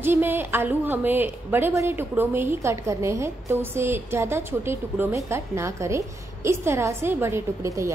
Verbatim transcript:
जी में आलू हमें बड़े बड़े टुकड़ों में ही कट करने हैं, तो उसे ज्यादा छोटे टुकड़ों में कट ना करें। इस तरह से बड़े टुकड़े तैयार